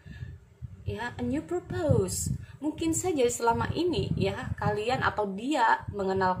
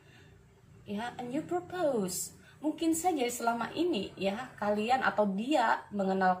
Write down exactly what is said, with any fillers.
Ya, a new purpose. Mungkin saja selama ini ya kalian atau dia mengenal